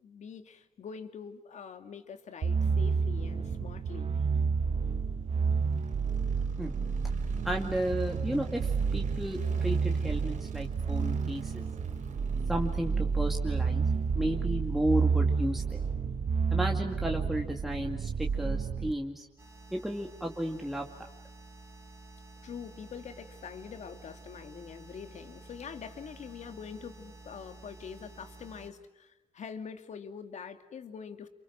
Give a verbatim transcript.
be going to uh, make us ride safely and smartly. Hmm. And uh, you know, if people treated helmets like phone cases, something to personalize, maybe more would use them. Imagine colorful designs, stickers, themes. People are going to love that. True, people get excited about customizing everything. So, yeah, definitely we are going to uh, purchase a customized helmet for you that is going to